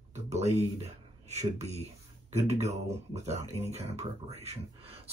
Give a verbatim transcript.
the blade should be good to go without any kind of preparation.